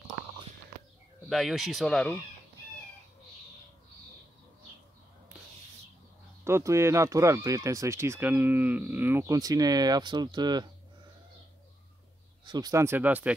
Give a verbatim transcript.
Da, eu și solarul. Totul e natural, prieteni, să știți că nu conține absolut substanțe de-astea